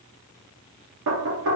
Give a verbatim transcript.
(no speech)